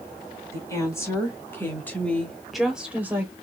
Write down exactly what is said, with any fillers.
The answer came to me just as I